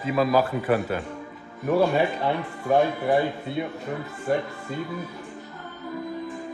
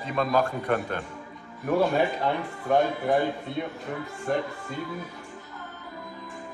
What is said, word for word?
die man machen könnte. Nur am Heck eins, zwei, drei, vier, fünf, sechs, sieben.